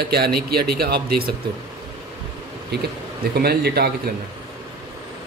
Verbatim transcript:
क्या नहीं किया, ठीक है, आप देख सकते हो। ठीक है, देखो मैंने लिटा के चलाना है।